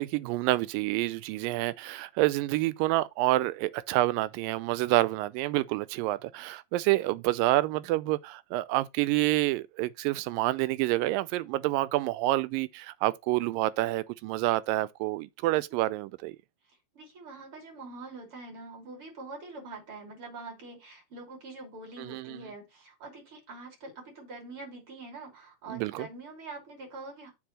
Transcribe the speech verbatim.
देखिए, घूमना भी चाहिए। ये जो चीज़ें हैं अ, ज़िंदगी को ना और ए अच्छा बनाती हैं, मज़ेदार बनाती हैं, बिल्कुल अच्छी बात है। वैसे बाज़ार मतलब अ, आपके लिए एक सिर्फ़ सामान लेने की जगह है या फिर मतलब वहाँ का माहौल भी आपको लुभाता है, कुछ मज़ा आता है आपको? थोड़ा इसके बारे में बताइए। देखिए, वहाँ का जो माहौल होता है ना, वो भी बहुत ही लुभाता है। मतलब वहाँ के लोगों की जो बोली हुँ, हुँ, होती हुँ, है। हुँ। और देखिए, आजकल अभी तो गर्मियाँ बीती हैं ना, और बिल्कुल। गर्मियों में आपने देखा होगा कि